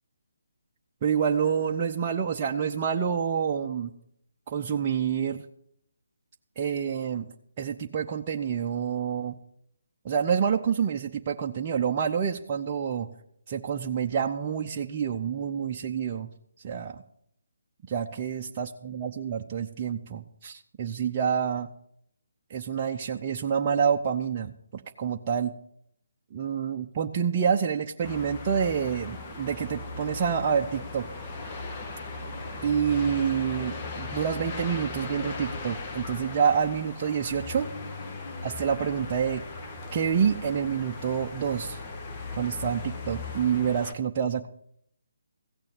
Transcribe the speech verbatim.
Pero igual no, no es malo, o sea, no es malo consumir eh, ese tipo de contenido. O sea, no es malo consumir ese tipo de contenido. Lo malo es cuando se consume ya muy seguido, muy, muy seguido. O sea, ya que estás con el celular todo el tiempo. Eso sí ya es una adicción, es una mala dopamina, porque como tal, mm, ponte un día a hacer el experimento de, de que te pones a, a ver TikTok y duras veinte minutos viendo TikTok. Entonces ya al minuto dieciocho hazte la pregunta de ¿qué vi en el minuto dos cuando estaba en TikTok? Y verás que no te vas a